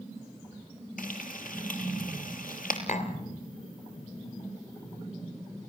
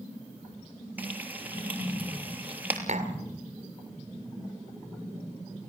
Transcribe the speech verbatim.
(no speech)